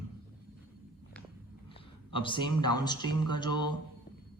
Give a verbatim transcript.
अब same downstream का जो